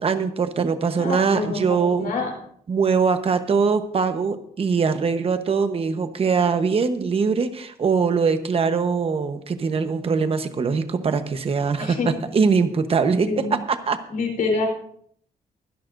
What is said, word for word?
Ah, no importa, no pasó Ah, nada. no pasa Yo nada. muevo acá todo, pago y arreglo a todo. Mi hijo queda bien, libre, o lo declaro que tiene algún problema psicológico para que sea inimputable. Literal.